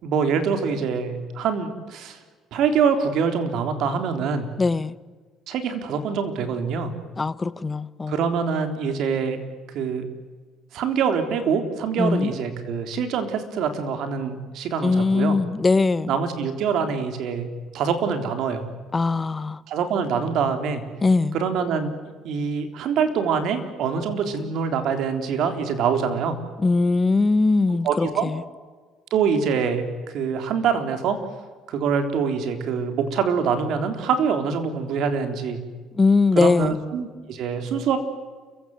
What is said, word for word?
뭐 예를 들어서 이제 한 팔 개월 구 개월 정도 남았다 하면은 네. 책이 한 다섯 권 정도 되거든요. 아 그렇군요. 어. 그러면은 이제 그 삼 개월을 빼고 삼 개월은 음. 이제 그 실전 테스트 같은 거 하는 시간으로 잡고요. 음 네. 나머지 육 개월 안에 이제 다섯 권을 나눠요. 아. 다섯 권을 나눈 다음에 예. 그러면은 이 한 달 동안에 어느 정도 진도를 나가야 되는지가 이제 나오잖아요. 음 그렇게. 거기서 또 이제 그 한 달 안에서 그거를 또 이제 그 목차별로 나누면은 하루에 어느 정도 공부해야 되는지 음 네. 그러면 순 이제 순서